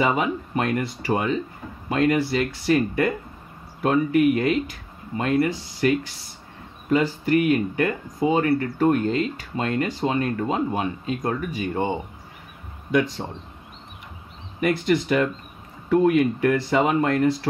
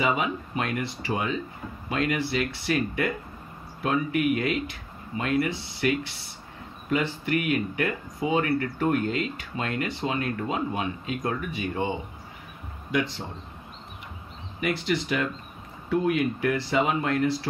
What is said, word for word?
seven minus twelve minus x into twenty-eight minus six plus three into four into two, eight minus one into one, one equal to zero. That's all. Next step, two into seven minus twelve.